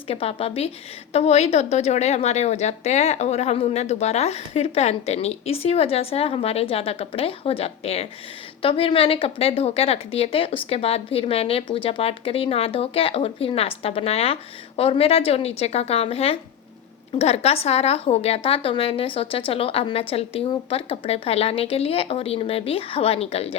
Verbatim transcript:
उसके पापा भी, तो वही दो दो जोड़े हमारे हो जाते हैं और हम उन्हें दोबारा फिर पहनते नहीं, इसी वजह से हमारे ज़्यादा कपड़े हो जाते हैं। तो फिर मैंने कपड़े धो के रख दिए थे, उसके बाद फिर मैंने पूजा पाठ करी नहा धो के और फिर नाश्ता बनाया। और मेरा जो नीचे का काम है घर का सारा हो गया था, तो मैंने सोचा चलो अब मैं चलती हूँ ऊपर कपड़े फैलाने के लिए और इनमें भी हवा निकल जाए।